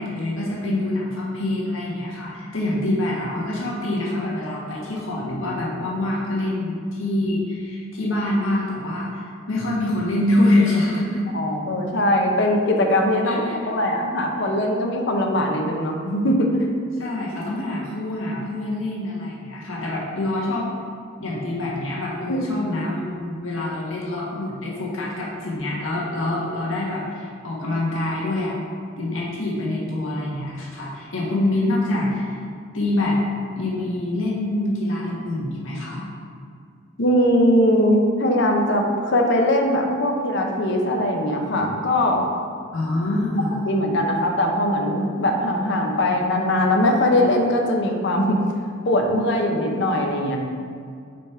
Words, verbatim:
แบบ เลยก็จะไปดูหนังฟังเพลง อะไรอย่างเงี้ยค่ะ แต่อย่างตีแบดอะ ออยก็ชอบตีนะคะ แบบเวลาไปที่คอร์ต หรือว่าแบบว่าง ๆ ก็เล่นที่ ที่บ้านบ้าง แต่ว่าไม่ค่อยมีคนเล่น ด้วยค่ะ อ๋อ เออ ใช่ เป็นกิจกรรมที่ต้อง เขาเรียกว่าอะไรอะ หาคนเล่นก็มีความลำบากนิดหนึ่งเนาะ ใช่ค่ะ ต้องหาคู่ หาเพื่อนเล่น อะไรอย่างเงี้ยค่ะ แต่แบบ เออ ออยชอบ อย่างตีแบด เงี้ย แบบ เออ ชอบนะ มัน เวลาเราเล่นแล้วเหมือนได้โฟกัสกับสิ่งเนี้ย แล้ว แล้วเราได้แบบออกกำลังกายด้วยอะ เป็นแอ็กทิฟไปในตัว อะไรอย่างเงี้ยค่ะ อย่างคุณมิ้นท์นอกจากตีแบด ยังมีเล่นกีฬาอื่น ๆ อีกไหมคะ? มี พยายามจะ เคยไปเล่นแบบพวก Pilates อะไรอย่างเงี้ยค่ะ ก็ อ๋สนุกอ ดีเหมือนกันนะคะ แต่พอเหมือนแบบห่าง ๆ ไปนาน ๆ แล้วไม่ค่อยได้เล่น ก็จะมี ความ ปวดเมื่อยอยู่นิดหน่อย อะไรเงี้ย